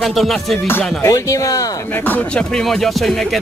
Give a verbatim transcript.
Canto una sevillana. Última. Que me escuche, primo, yo soy me que